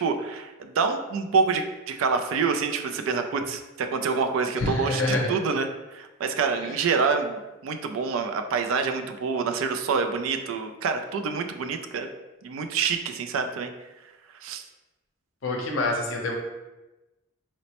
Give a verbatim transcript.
Tipo, dá um, um pouco de, de calafrio, assim, tipo, você pensa, putz, se acontecer alguma coisa que eu tô longe de tudo, né? Mas, cara, em geral é muito bom, a, a paisagem é muito boa, o nascer do sol é bonito, cara, tudo é muito bonito, cara. E muito chique, assim, sabe, também. Pô, que massa, assim, eu tenho